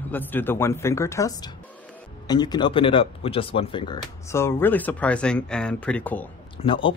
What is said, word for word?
Let's do the one finger test. And you can open it up with just one finger. So really surprising and pretty cool. Now open